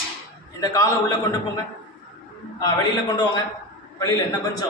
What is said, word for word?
இந்த காலை உள்ளே கொண்டு போங்க, வெளியில் கொண்டு வாங்க. வெளியில் என்ன கொஞ்சம்